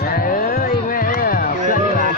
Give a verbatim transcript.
เอ้ยแม่เพื่อนนี่แหละ